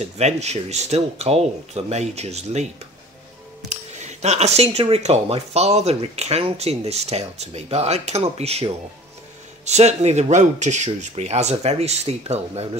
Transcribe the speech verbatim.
adventure is still called The Major's Leap. Now, I seem to recall my father recounting this tale to me, but I cannot be sure. Certainly the road to Shrewsbury has a very steep hill known as